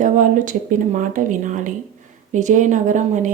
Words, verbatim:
పెద్దవాళ్ళు చెప్పిన మాట వినాలి. విజయనగరం అనే